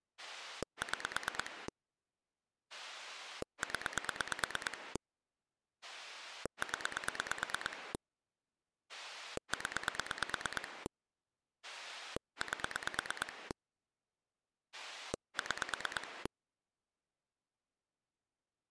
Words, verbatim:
(no speech)